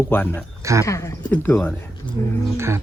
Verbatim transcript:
ทุกวันนะครับขึ้นตัวเลยครับ